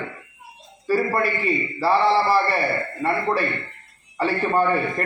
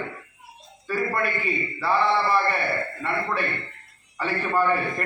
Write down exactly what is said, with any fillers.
திருப்பணிக்கு தாராளமாக நன்கொடை அளிக்குமாறு